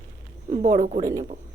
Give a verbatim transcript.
বড় করে নেব।